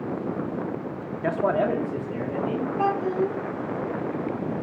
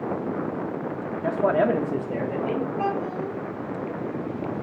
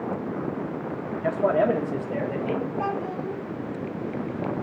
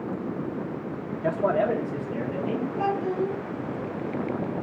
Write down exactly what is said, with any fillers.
Guess what evidence is there that they